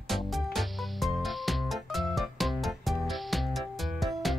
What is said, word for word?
(no speech)